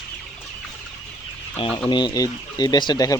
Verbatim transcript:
উনি এই এই ব্যাচটা দেখার